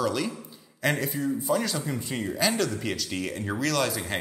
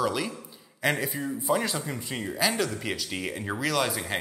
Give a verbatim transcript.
early. And if you find yourself coming between your end of the PhD and you're realizing, hey,